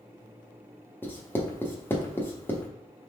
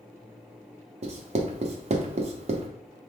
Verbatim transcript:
(no speech)